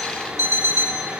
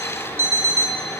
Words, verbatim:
(no speech)